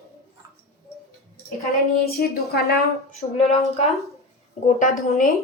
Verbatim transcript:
এখানে নিয়েছি দুখানা শুকনো লঙ্কা, গোটা ধনে,